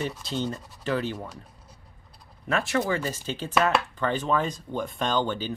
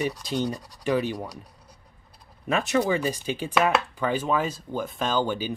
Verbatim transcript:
fifteen thirty-one. Not sure where this ticket's at, price-wise, what fell, what didn't